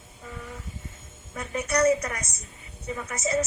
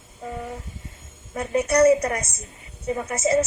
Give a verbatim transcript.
uh, Merdeka Literasi. Terima kasih atas